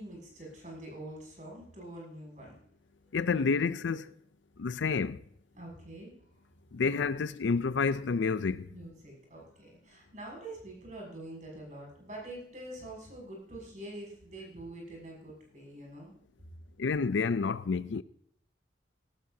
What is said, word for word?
mixed it from the old song to a new one. Yeah, the lyrics is the same. Okay, They have just improvised the music. music. Okay. Nowadays, people are doing that a lot, but it is also good to hear if they do it in a good way, you know. Even they are not making